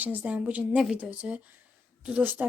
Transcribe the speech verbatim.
Sizdən bugün nə videosu? Dostlar,